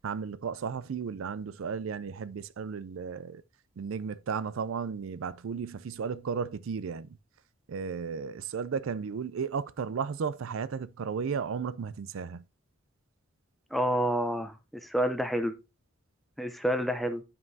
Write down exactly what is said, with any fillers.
هعمل لقاء صحفي، واللي عنده سؤال يعني يحب يسأله لل... للنجم بتاعنا طبعا يبعتهولي. ففي سؤال اتكرر كتير يعني. آه، السؤال ده كان بيقول ايه اكتر لحظة في حياتك الكروية عمرك ما هتنساها؟ اه، السؤال ده حلو. السؤال ده حلو.